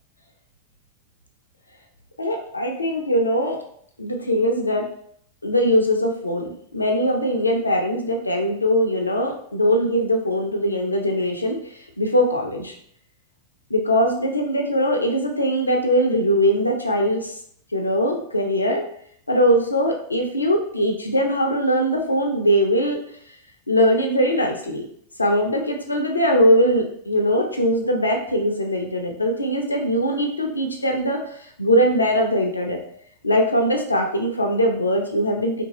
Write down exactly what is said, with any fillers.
And I think, you know, the thing is that the uses of phone. Many of the Indian parents, they tend to, you know, don't give the phone to the younger generation before college, because they think that, you know, it is a thing that will ruin the child's, you know, career. But also, if you teach them how to learn the phone, they will learn it very nicely. Some of the kids will be there who will, you know, choose the bad things in the internet. But the thing is that you need to teach them the good and bad of the internet. Like from the starting, from their birth, you have been